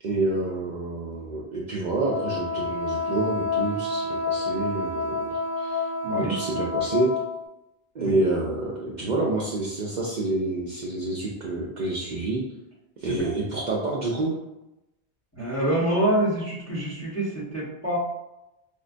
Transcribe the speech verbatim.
Et heu et puis voilà, après j'ai obtenu mon diplôme et tout, ça s'est bien passé, heu, voilà, tout Ouais. s'est bien passé et heu et puis voilà, moi c'est c'est ça, c'est les c'est les études que que j'ai suivies C'est bien. et et pour ta part, du coup? Heu, bah, moi, les études que j'ai suivies, c'était pas